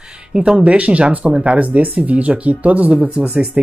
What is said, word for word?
Então deixem já nos comentários desse vídeo aqui todas as dúvidas que vocês têm